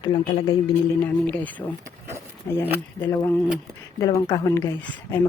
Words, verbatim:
Ito lang talaga yung binili namin guys. So, ayan, dalawang, dalawang kahon guys. Ay,